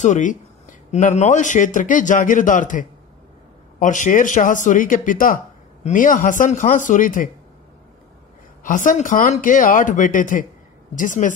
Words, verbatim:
सूरी नरनौल क्षेत्र के जागीरदार थे और शेर शाह सूरी के पिता मियां हसन खां सूरी थे। हसन खान के आठ बेटे थे, जिसमें